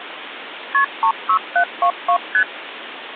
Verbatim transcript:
(no speech)